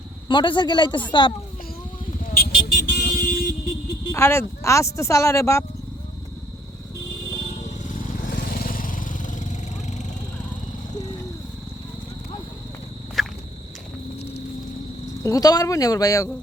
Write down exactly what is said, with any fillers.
Motorcycle আইতেছে সাপ। আরে আস্তে চালা রে বাপ। গুতা মারবো নি আমার ভাইয়া গো।